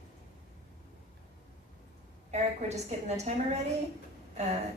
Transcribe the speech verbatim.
Eric, we're just getting the timer ready. Uh,